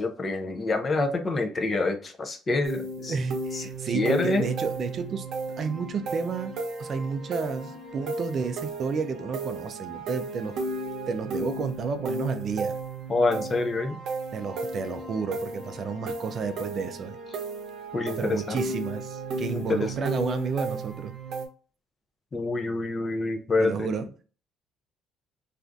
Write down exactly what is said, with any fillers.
Y ya me dejaste con la intriga, de hecho. Así que, si sí, quieres... De hecho, de hecho tú, hay muchos temas, o sea, hay muchos puntos de esa historia que tú no conoces. Yo te, te, los, te los debo contar para ponernos al día. Oh, ¿en serio? ¿eh? Te, lo, te lo juro, porque pasaron más cosas después de eso. ¿eh? Muy interesante. Muchísimas, que involucran a un amigo de nosotros. Uy, uy, uy, uy. Te lo juro.